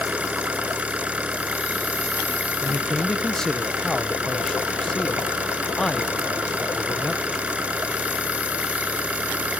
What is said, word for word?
When you came to consider how the fire should proceed, I advised that we would not.